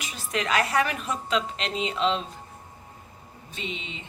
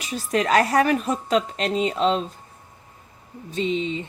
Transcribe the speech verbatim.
Interested. I haven't hooked up any of the